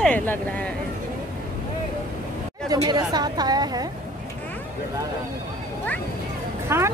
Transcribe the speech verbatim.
लग रहा है जो मेरे साथ आया है खान